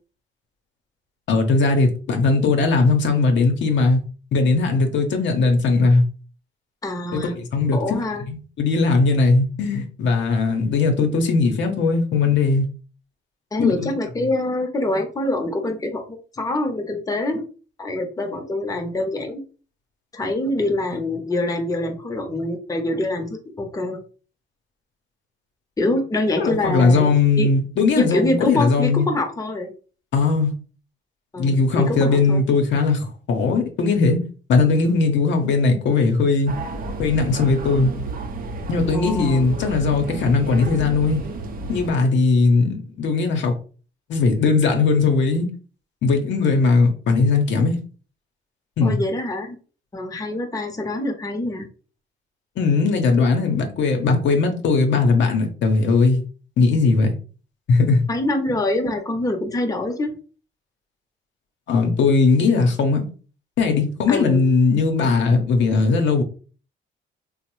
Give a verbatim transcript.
Ở thực ra thì bản thân tôi đã làm song song, và đến khi mà gần đến hạn thì tôi chấp nhận là rằng là À, tôi không thể xong được, khổ chứ ha. tôi đi làm như này và tự nhiên là tôi tôi xin nghỉ phép thôi, không vấn đề. Ê, Nhưng vậy chắc là cái ờ, cái đồ án khóa luận của bên kỹ thuật nó khó hơn bên kinh tế. Tại bên bọn tôi làm đơn giản, thấy đi làm vừa làm vừa làm khóa luận và vừa đi làm thì ok. Kiểu đơn giản chỉ hoặc là là do, ghi, tôi nghĩ là do, kiểu nghiên có cứu thể là khoa, do nghiên cứu khoa học thôi. à, Ờ, nghiên cứu khoa nghiên học cứu thì là khoa học thôi. bên tôi khá là khó ấy. Tôi nghĩ thế, bản thân tôi nghĩ nghiên cứu khoa học bên này có vẻ hơi hơi nặng so với tôi, nhưng mà tôi Ờ, nghĩ thì chắc là do cái khả năng quản lý thời gian thôi. Như bà thì tôi nghĩ là học có vẻ đơn giản hơn so với với những người mà quản lý thời gian kém ấy. Ừ. thôi vậy đó hả? Ờ, hay quá ta, sao đoán được hay nha. Ừ, này chả đoán là bạn quên bà quên mất tôi với bà là bạn rồi. Trời ơi, nghĩ gì vậy? Mấy năm rồi á, mà con người cũng thay đổi chứ. Ờ, tôi nghĩ là không á. Thế này đi, không biết là Ừ. như bà, bởi vì là rất lâu